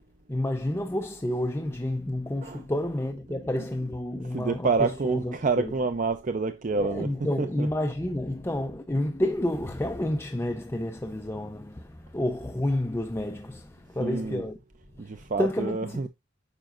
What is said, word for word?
Imagina você hoje em dia em um consultório médico e aparecendo Se uma, uma deparar com pessoa um usando cara com uma máscara daquela, é, né? então, imagina. Então, eu entendo realmente, né, eles terem essa visão, né? O ruim dos médicos. Cada vez Sim, pior. de Tanto que fato, a é. medicina